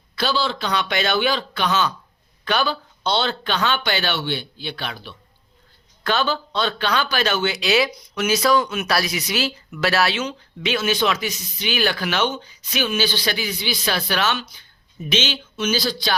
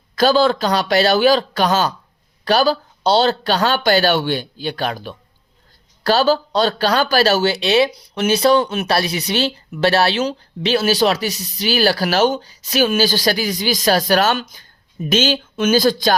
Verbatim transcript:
कब और कहाँ पैदा हुए और कहाँ, कब और कहाँ पैदा हुए, ये काट दो। कब और कहाँ पैदा हुए, ए उन्नीस सौ उनतालीस ईस्वी बदायूं, बी उन्नीस सौ अड़तीस ईस्वी लखनऊ, सी उन्नीस सौ सैंतीस ईस्वी सहसराम, डी उन्नीस सौ